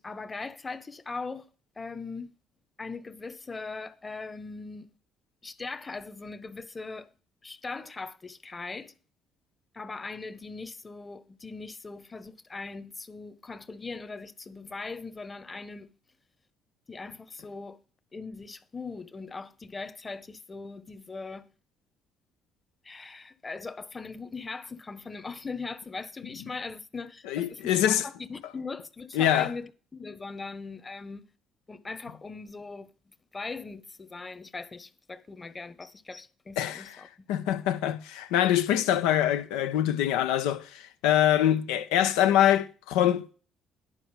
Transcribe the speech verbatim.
aber gleichzeitig auch ähm, eine gewisse ähm, Stärke, also so eine gewisse Standhaftigkeit, aber eine, die nicht so, die nicht so versucht, einen zu kontrollieren oder sich zu beweisen, sondern eine, die einfach so in sich ruht und auch die gleichzeitig so diese, also von einem guten Herzen kommt, von einem offenen Herzen, weißt du, wie ich meine? Also es ist eine, es ist eine es ist, die nicht benutzt wird für ja. eigene Ziele, sondern ähm, um, einfach um so weisend zu sein. Ich weiß nicht, sag du mal gern was, ich glaube, ich bringe es nicht so auf. Nein, du sprichst da ein paar äh, gute Dinge an. Also ähm, erst einmal kon-